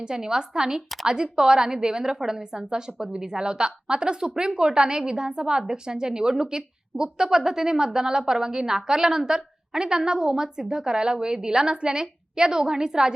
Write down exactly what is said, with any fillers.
यांच्या निवासस्थानी अजित पवार आणि देवेंद्र फडणवीसांचा शपथविधी झाला होता। मात्र सुप्रीम कोर्टाने विधानसभा अध्यक्षांच्या निवडणुकीत गुप्त पद्धतीने मतदानाला परवानगी नाकारल्यानंतर आणि त्यांना बहुमत सिद्ध करायला वेळ दिला नसल्याने या दोघांनीच